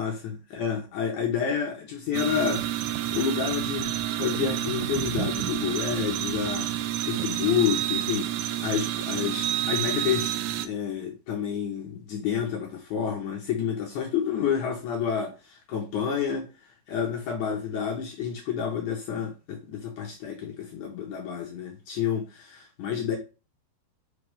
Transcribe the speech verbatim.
Nossa, é, a, a ideia, tipo assim, era o lugar onde fazia as comunidades do Google Ads, da Facebook, enfim, as, as, as métricas é, também de dentro da plataforma, segmentações, tudo relacionado à campanha. Era nessa base de dados, a gente cuidava dessa, dessa parte técnica assim, da, da base, né? Tinham mais de dez